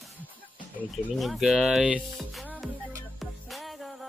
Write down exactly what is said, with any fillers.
Lucu-lucunya guys.